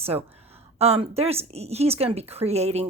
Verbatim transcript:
So um, there's he's going to be creating